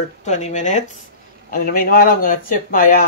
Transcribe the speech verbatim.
twenty minutes, and in the meanwhile I'm going to tip my